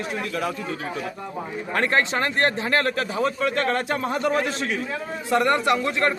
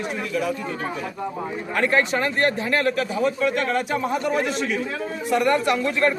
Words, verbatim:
गडावरती आणि काही क्षणांत या ध्यान आलं त्या धावत पळत्या गडाच्या महादरवाजाशी गेली. सरदार चांगोजी गड